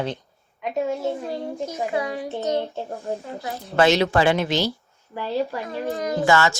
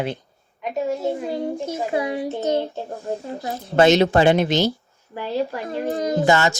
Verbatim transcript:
బయలు పడనివి దాచు